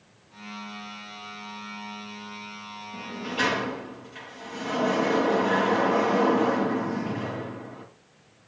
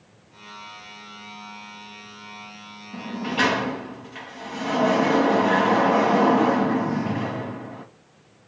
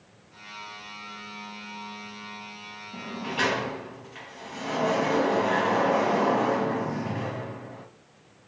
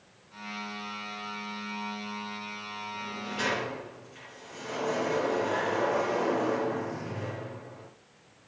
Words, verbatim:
(no speech)